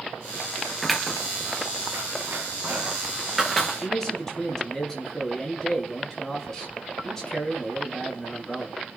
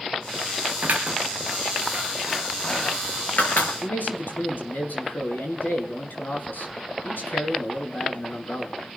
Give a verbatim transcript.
We may see the twins in nibs and Curly any day going to an office, each carrying a little bag and an umbrella.